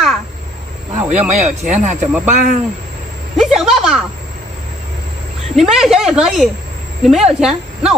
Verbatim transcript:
啊，那我又没有钱了，怎么办？你想办法。你没有钱也可以，你没有钱，那我。